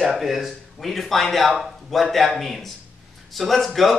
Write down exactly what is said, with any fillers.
step is we need to find out what that means. So let's go